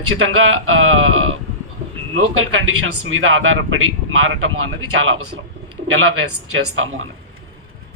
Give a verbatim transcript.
ఖచ్చితంగా local conditions మీద ఆధారపడి మారటము అన్నది చాలా అవసరం. ఎలా వేస్ట్ చేస్తాము అన్నది.